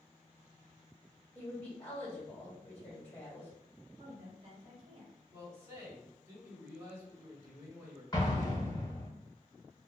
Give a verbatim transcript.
He would be eligible to return to travels. Well, no, then I can't. Well, say, didn't you realize what you were doing when you were